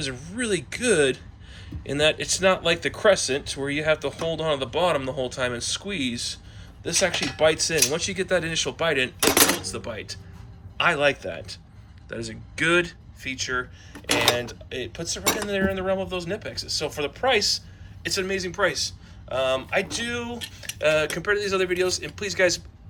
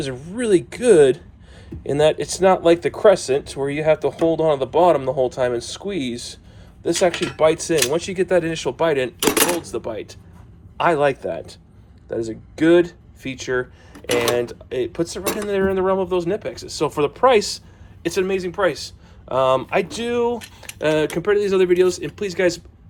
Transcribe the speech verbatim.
is really good in that it's not like the Crescent where you have to hold on to the bottom the whole time and squeeze. This actually bites in. Once you get that initial bite in, it holds the bite. I like that. That is a good feature, and it puts it right in there in the realm of those Knipexes. So for the price, it's an amazing price. Um, I do, uh, compared to these other videos, and please guys,